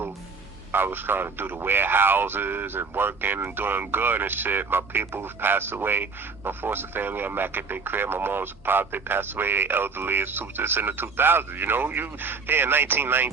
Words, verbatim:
I was trying to do the warehouses and working and doing good and shit. My people passed away. My foster family, I'm back at their crib. My mom's and pop, they passed away. They elderly. It's in the two thousands, you know? You here in nineteen ninety.